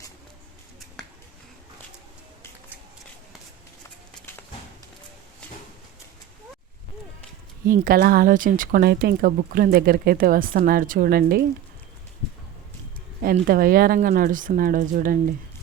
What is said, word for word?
ఇంకా అలా ఆలోచించుకొని అయితే ఇంకా బుక్ రూమ్ దగ్గరికి అయితే వస్తున్నాడు. చూడండి ఎంత వయ్యారంగా నడుస్తున్నాడో చూడండి.